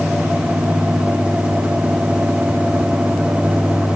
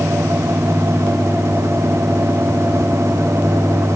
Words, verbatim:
(no speech)